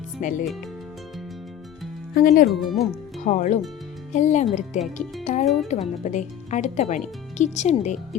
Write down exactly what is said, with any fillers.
Smell കിട്ടും. അങ്ങനെ റൂമും ഹാളും എല്ലാം വൃത്തിയാക്കി താഴോട്ട് വന്നപ്പോൾ ദേ അടുത്ത പണി. കിച്ചൻ്റെ